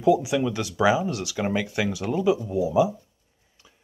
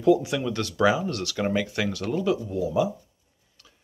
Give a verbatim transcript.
important thing with this brown is it's going to make things a little bit warmer.